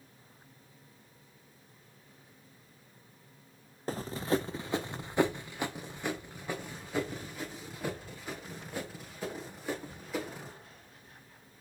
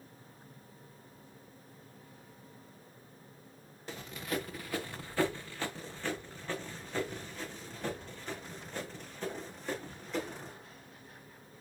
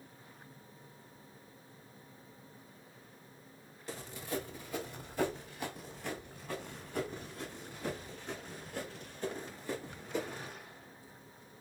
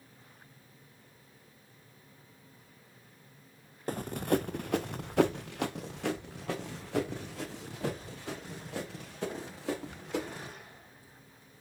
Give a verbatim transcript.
(no speech)